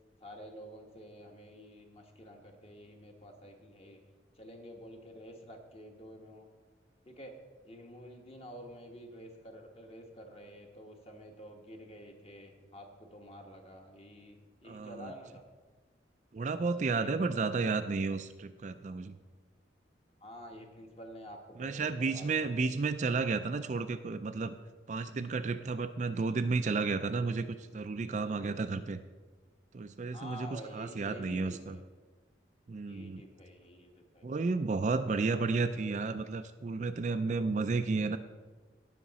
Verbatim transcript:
सारे लोगों से हमें ये मशकिरा करते, यही मेरे पास साइकिल है, चलेंगे बोल के रेस रख के दोनों, ठीक है। ये मुइनुद्दीन और मैं भी रेस कर रेस कर रहे हैं, तो उस समय तो गिर गए थे, आपको तो मार लगा, यही यही चला अच्छा, मेरा। थोड़ा बहुत याद है बट ज्यादा याद नहीं है उस ट्रिप का इतना मुझे। हाँ, ये प्रिंसिपल ने आपको मैं शायद पनिशमेंट बीच में बताया। बीच में चला गया था ना छोड़ के, कोई- मतलब पाँच दिन का ट्रिप था बट मैं दो दिन में ही चला गया था ना, मुझे कुछ जरूरी काम आ गया था घर पे, तो इस वजह से मुझे हाँ, कुछ खास यही याद नहीं है यही उसका। यही हम्म। डिप है, यही डिप है। वही बहुत बढ़िया बढ़िया थी यार, मतलब स्कूल में इतने हमने मजे किए हैं ना।